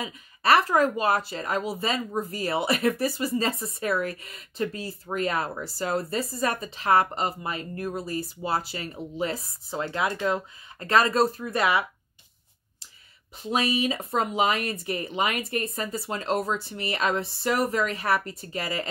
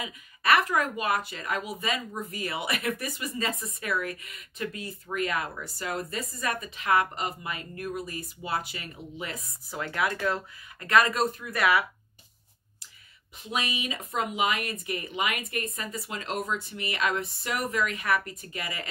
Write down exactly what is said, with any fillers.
And after I watch it, I will then reveal if this was necessary to be three hours. So this is at the top of my new release watching list. So I gotta go, I gotta go through that. Plane from Lionsgate. Lionsgate sent this one over to me. I was so very happy to get it.